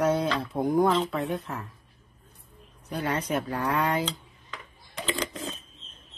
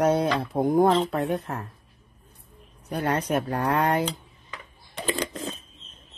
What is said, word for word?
ใส่ผงนัวลงไปเลยค่ะใส่หลายแสบหลาย